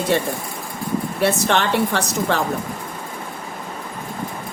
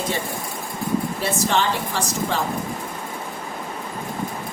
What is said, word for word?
చేద్దాం. ఇక starting first problem.